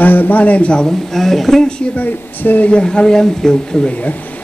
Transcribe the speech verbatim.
Uh, my name's Alan. Uh, yeah. Could I ask you about uh, your Harry Enfield career?